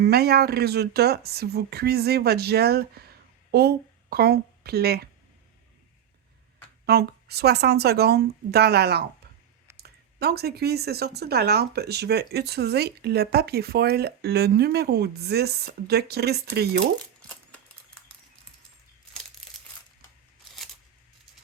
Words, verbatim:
Meilleur résultat si vous cuisez votre gel au complet. Donc, soixante secondes dans la lampe. Donc, c'est cuit, c'est sorti de la lampe. Je vais utiliser le papier foil, le numéro dix de Cris Trio.